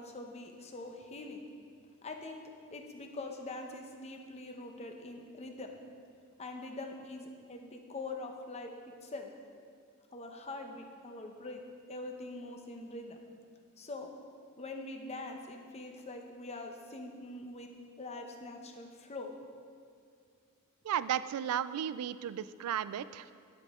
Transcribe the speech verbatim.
also be so healing. I think it's because dance is deeply rooted in rhythm, and rhythm is at the core of life itself. Our heartbeat, our breath, everything moves in rhythm. So, when we dance, it feels like we are syncing with life's natural flow. Yeah, that's a lovely way to describe it.